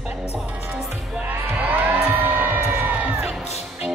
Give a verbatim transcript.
Wow.